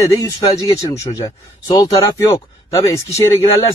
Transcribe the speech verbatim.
de yüz felci geçirmiş hoca. Sol taraf yok. Tabi Eskişehir'e girerler.